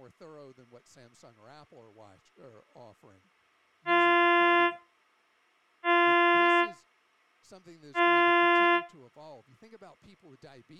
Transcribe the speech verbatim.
more thorough than what Samsung or Apple are, watch, are offering. This is something that's going to continue to evolve. You think about people with diabetes.